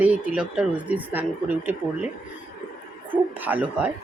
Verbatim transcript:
এই তিলকটা রোজ দিন স্নান করে উঠে পড়লে খুব ভালো হয়।